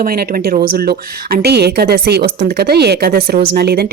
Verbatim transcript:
మైనటువంటి రోజుల్లో అంటే ఏకాదశి వస్తుంది కదా, ఏకాదశి రోజున లేదంటే